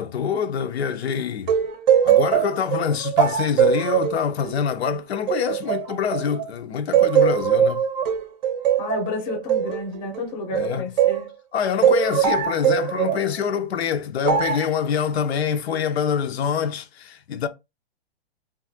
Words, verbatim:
toda, viajei. Agora que eu estava falando esses passeios aí, eu estava fazendo agora, porque eu não conheço muito do Brasil, muita coisa do Brasil, né? Ah, o Brasil é tão grande, né? Tanto lugar é. para conhecer. Ah, eu não conhecia, por exemplo, eu não conhecia Ouro Preto. Daí eu peguei um avião também, fui a Belo Horizonte e da...